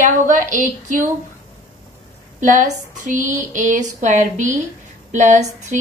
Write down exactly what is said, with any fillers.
क्या होगा, ए cube plus three ए square B plus three